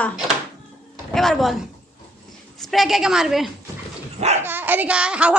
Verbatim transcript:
এবার বল স্প্রে কে কে মারবে এদিকে হাওয়া